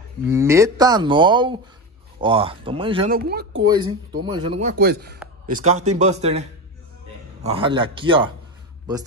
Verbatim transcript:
Metanol. Ó, tô manjando alguma coisa, hein? Tô manjando alguma coisa. Esse carro tem Buster, né? É. Olha aqui, ó.